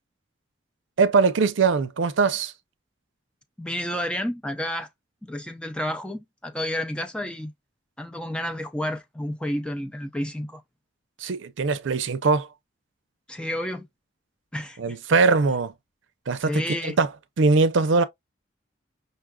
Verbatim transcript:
Épale, Cristian, ¿cómo estás? Bien, ¿y tú, Adrián? Acá recién del trabajo, acabo de llegar a mi casa y ando con ganas de jugar a un jueguito en, en el Play cinco. Sí, ¿tienes Play cinco? Sí, obvio. Enfermo. Gástate Sí, quinientos, quinientos dólares.